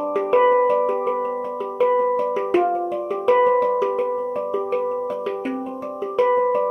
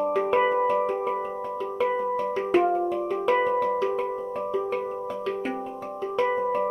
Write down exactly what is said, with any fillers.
(no speech)